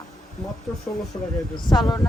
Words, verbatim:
মাত্র ষোলোশো টাকা এটা সালোনা